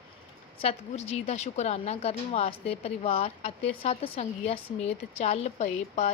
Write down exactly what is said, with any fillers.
ਸਤਿਗੁਰੂ ਜੀ ਦਾ ਸ਼ੁਕਰਾਨਾ ਕਰਨ ਵਾਸਤੇ ਪਰਿਵਾਰ ਅਤੇ ਸਤ ਸੰਗੀਆਂ ਸਮੇਤ ਚੱਲ ਪਏ। ਪਰ